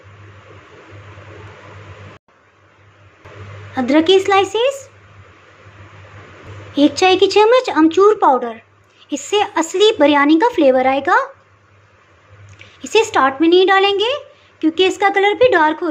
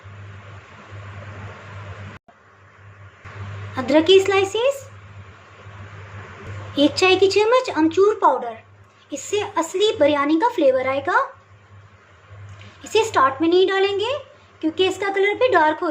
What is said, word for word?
अदरक के स्लाइसेस, एक चाय की चम्मच अमचूर पाउडर, इससे असली बिरयानी का फ्लेवर आएगा। इसे स्टार्ट में नहीं डालेंगे क्योंकि इसका कलर भी डार्क हो